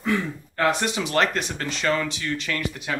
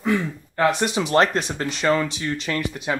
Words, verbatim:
uh, systems like this have been shown to change the temperature